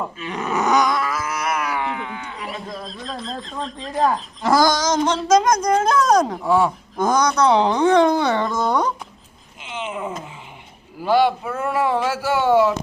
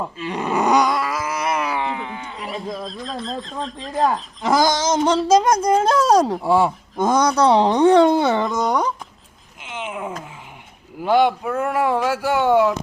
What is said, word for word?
ના પરોણા હવે તો